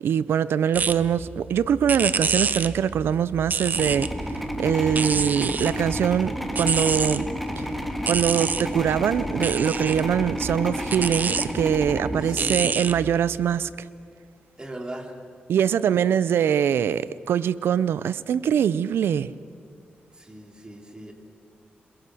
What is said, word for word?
Y bueno, también lo podemos... Yo creo que una de las canciones también que recordamos más es de el- la canción cuando, cuando te curaban, de lo que le llaman Song of Healing, que aparece en Majora's Mask. Es verdad. Y esa también es de Koji Kondo. Ah, está increíble. Sí, sí, sí.